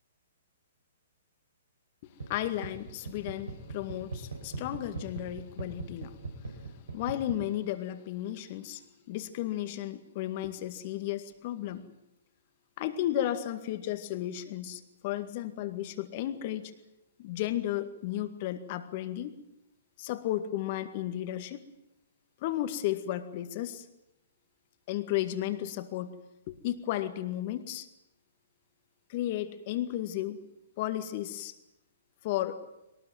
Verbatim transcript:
Ireland, Sweden promotes stronger gender equality law. While in many developing nations, discrimination remains a serious problem. I think there are some future solutions. For example, we should encourage gender neutral upbringing, support women in leadership, promote safe workplaces, encouragement to support equality movements, create inclusive policies for